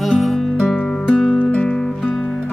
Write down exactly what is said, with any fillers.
(no speech)